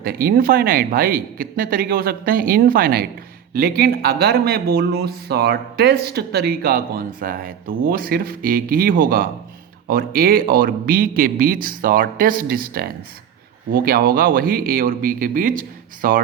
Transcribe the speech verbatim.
Infinite, भाई कितने तरीके हो सकते हैं, इनफाइनाइट। लेकिन अगर मैं बोलूं शॉर्टेस्ट तरीका कौन सा है, तो वो सिर्फ एक ही होगा, और ए और बी के बीच शॉर्टेस्ट डिस्टेंस वो क्या होगा, वही ए और बी के बीच शॉर्ट